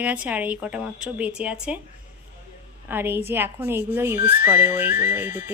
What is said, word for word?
গেছে আর এই কটা মাত্র বেঁচে আছে। আর এই যে এখন এইগুলো ইউজ করে ও, এইগুলো এই দুটো